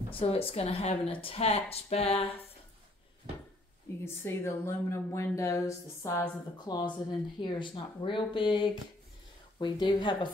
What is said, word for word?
So it's going to have an attached bath. You can see the aluminum windows. The size of the closet in here is not real big. We do have a